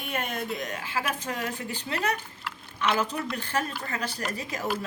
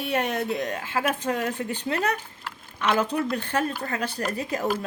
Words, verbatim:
حاجه في جسمنا على طول بالخل تروحي غسله ايديكي او